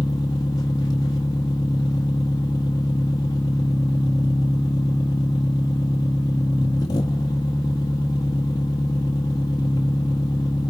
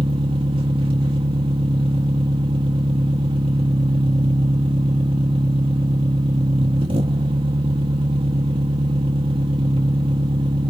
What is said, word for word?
(no speech)